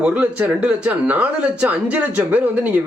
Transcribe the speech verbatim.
ஒரு லட்சம் ரெண்டு லட்சம் நாலு லட்சம் அஞ்சு லட்சம் பேர் வந்து நீங்க